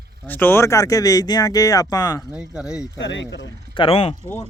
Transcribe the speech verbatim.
store ਕਰਕੇ ਵੇਚਦੇ ਆ ਕਿ ਆਪਾਂ ਨਹੀਂ ਘਰੇ ਹੀ ਘਰੇ ਕਰੋ ਘਰੋਂ